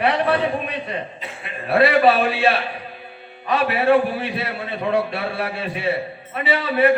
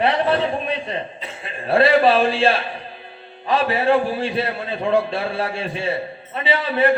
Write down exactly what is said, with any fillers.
પહેલવાની ભૂમિ છે. અરે બાવલિયા, આ ભેરો ભૂમિ છે, મને થોડોક ડર લાગે છે. અને આ મેઘ